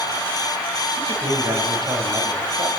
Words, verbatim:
Ini jangan lupa